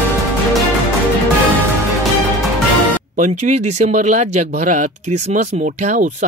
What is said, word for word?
पंचवीस डिसेंबरला जगभरात ख्रिसमस मोठ्या उत्साहात